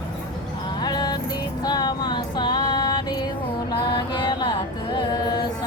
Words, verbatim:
आळंदीचा मासा देऊला गेला कसा